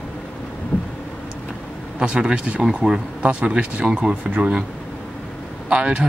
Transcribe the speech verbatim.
Das wird richtig uncool. Das wird richtig uncool für Julian. Alter